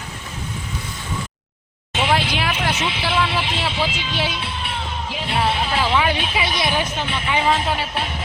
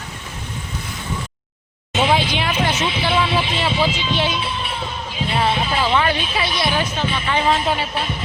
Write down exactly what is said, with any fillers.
તો ભાઈ જ્યાં આપણે શૂટ કરવાનું હતું ત્યાં પહોંચી ગયા. આપણા વાળ વિખાઈ ગયા રસ્તામાં, કાંઈ વાંધો નહીં પણ